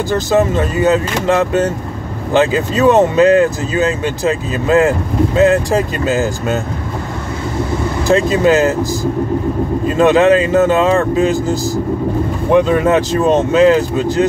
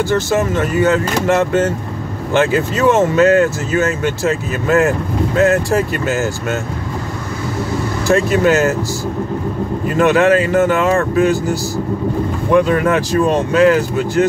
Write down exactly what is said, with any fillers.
or something, or you have you not been, like, if you on meds and you ain't been taking your meds, man, take your meds, man. Take your meds. You know, that ain't none of our business whether or not you on meds, but just